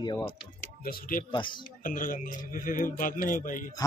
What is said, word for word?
दिया वो आपको दस रुपये बस पंद्रह करनी है, फिर, फिर बाद में नहीं हो पाएगी।